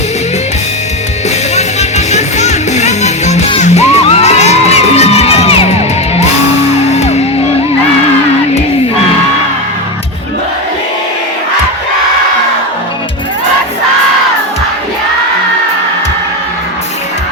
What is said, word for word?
(no speech)